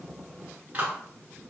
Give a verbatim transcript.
(no speech)